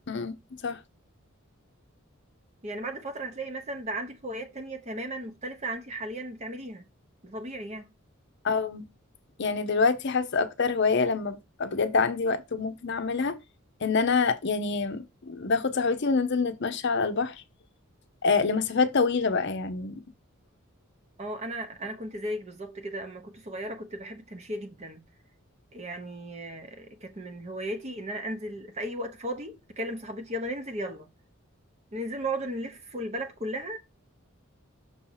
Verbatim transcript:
امم صح. يعني بعد فترة هتلاقي مثلا بقى عندك هوايات تانية تماما مختلفة عن انت حاليا بتعمليها. ده طبيعي يعني. او يعني دلوقتي حاسة اكتر هواية لما ببقى بجد عندي وقت وممكن اعملها، ان انا يعني باخد صاحبتي وننزل نتمشى على البحر، آه لمسافات طويلة بقى يعني. اه، انا انا كنت زيك بالظبط كده. اما كنت صغيرة كنت بحب التمشية جدا. يعني آه، كانت من هواياتي ان انا انزل في اي وقت فاضي اكلم صاحبتي يلا ننزل يلا ننزل نقعد نلف البلد كلها.